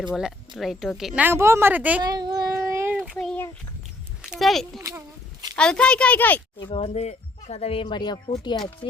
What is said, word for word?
போல். Right, okay, நாங்கள் போவோம் மருதி. சரி, அது காய் காய் காய். இப்போ வந்து கதவையும் படியாக பூட்டியாச்சு.